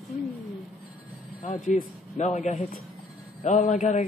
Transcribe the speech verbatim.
Mm. Oh jeez, no, I got hit. Oh my god, I